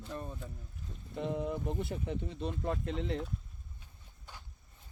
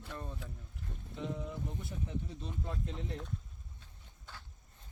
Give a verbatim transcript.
हो धन्यवाद. तर बघू शकता तुम्ही दोन प्लॉट केलेले आहेत.